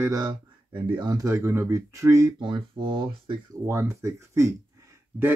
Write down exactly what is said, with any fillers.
and the answer is going to be three point four six one six C.